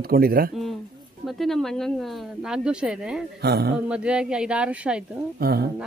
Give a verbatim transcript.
ಇಟ್ಕೊಂಡಿದ್ರಾ? ಮತ್ತೆ ನಮ್ಮ ಅಣ್ಣನ ನಾಲ್ಕು ದೋಷ ಇದೆ, ಮದುವೆ ಆಗಿ ಐದಾರು ವರ್ಷ ಆಯ್ತು.